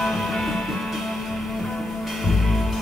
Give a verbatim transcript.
(no speech)